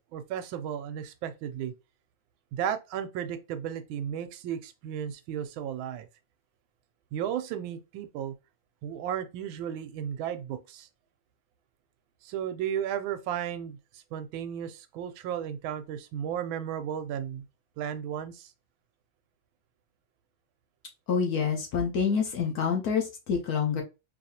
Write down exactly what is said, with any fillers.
or festival unexpectedly. That unpredictability makes the experience feel so alive. You also meet people who aren't usually in guidebooks. So, do you ever find spontaneous cultural encounters more memorable than planned ones? Oh yes, spontaneous encounters stick longer.